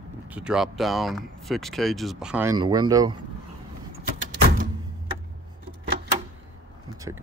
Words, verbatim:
to drop down, fix cages behind the window.